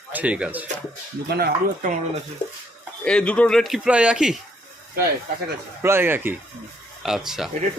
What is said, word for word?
ঠিক আছে, দোকানে আরও একটা মডেল আছে। এই দুটোর রেট কি প্রায় একই? প্রায় কাছাকাছি, প্রায় একই। আচ্ছা,